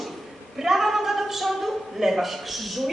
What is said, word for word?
Prawa noga do przodu, lewa się krzyżuje.